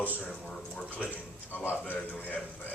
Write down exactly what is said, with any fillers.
closer and we're, we're clicking a lot better than we have in the past.